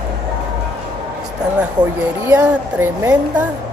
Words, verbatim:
Está la joyería tremenda.